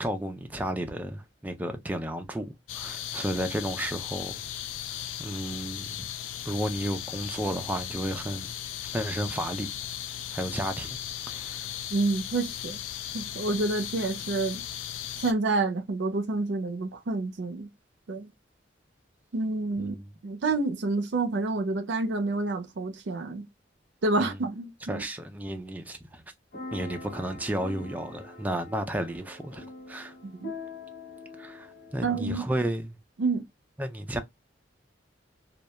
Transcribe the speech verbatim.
照顾你家里的那个顶梁柱，所以在这种时候，嗯，如果你有工作的话，你就会很闷声乏力，还有家庭。嗯，确实，确实，我觉得这也是现在很多独生子女的一个困境。对，嗯，嗯但怎么说，反正我觉得甘蔗没有两头甜，对吧？嗯，确实，你你你你不可能既要又要的，那那太离谱了。嗯，那你会，嗯。那你家